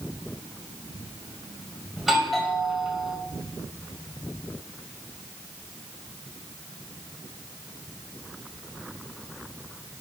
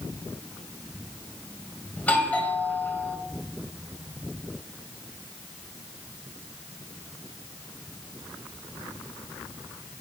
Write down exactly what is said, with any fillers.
(no speech)